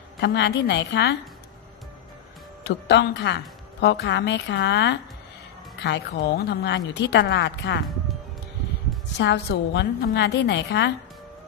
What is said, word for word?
ทำงานที่ไหนคะถูกต้องค่ะพ่อค้าแม่ค้าขายของทำงานอยู่ที่ตลาดค่ะชาวสวนทำงานที่ไหนคะ